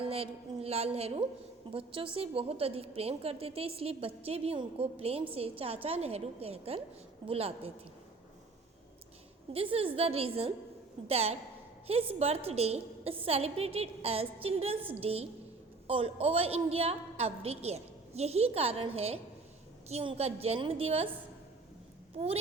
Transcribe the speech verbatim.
लाल नेहरू बच्चों से बहुत अधिक प्रेम करते थे, इसलिए बच्चे भी उनको प्रेम से चाचा नेहरू कहकर बुलाते थे। This is the reason that his birthday is celebrated as children's day all over India every year. यही कारण है कि उनका जन्म दिवस पूरे